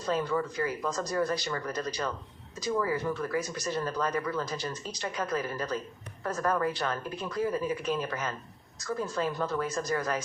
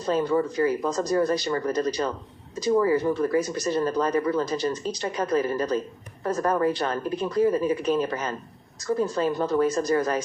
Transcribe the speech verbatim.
flames roared with fury, while Sub-Zero's ice shimmered with a deadly chill. The two warriors moved with a grace and precision that belied their brutal intentions, each strike calculated and deadly. But as the battle raged on, it became clear that neither could gain the upper hand. Scorpion's flames melted away Sub-Zero's ice,